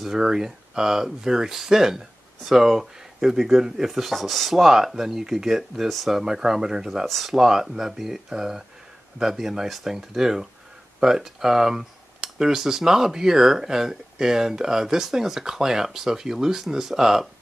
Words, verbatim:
is very, uh, very thin. So it would be good if this was a slot, then you could get this uh, micrometer into that slot, and that'd be uh, that'd be a nice thing to do. But um, there's this knob here, and and uh, this thing is a clamp. So if you loosen this up,